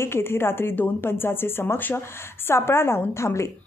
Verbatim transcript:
एक येथे रात्री दोन पंचाचे समक्ष सापळा लावून थांबले।